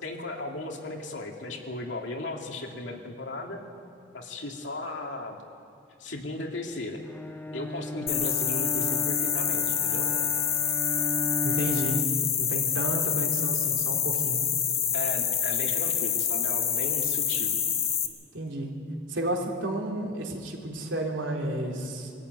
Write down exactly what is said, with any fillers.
tem algumas conexões, mas, tipo, igual, eu não assisti a primeira temporada, assisti só a segunda e terceira. Eu consigo entender a segunda e a terceira perfeitamente, entendeu? Entendi. Não tem tanta conexão assim, só um pouquinho. É, é bem tranquilo, sabe? É algo bem sutil. Entendi. Você gosta então esse tipo de série mais